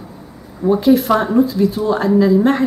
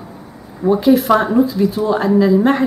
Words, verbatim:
وكيف نثبت أن المعرفة